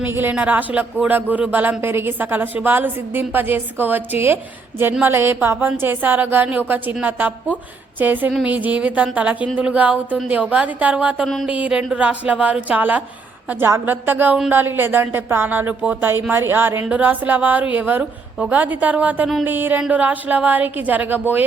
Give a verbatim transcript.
మిగిలిన రాశులకు కూడా గురు బలం పెరిగి సకల శుభాలు సిద్ధింపజేసుకోవచ్చు. ఏ జన్మలో ఏ పాపం చేశారో కానీ ఒక చిన్న తప్పు చేసి మీ జీవితం తలకిందులుగా అవుతుంది. ఉగాది తర్వాత నుండి ఈ రెండు రాశుల వారు చాలా జాగ్రత్తగా ఉండాలి, లేదంటే ప్రాణాలు పోతాయి. మరి ఆ రెండు రాశుల వారు ఎవరు? ఉగాది తర్వాత నుండి ఈ రెండు రాశుల వారికి జరగబోయే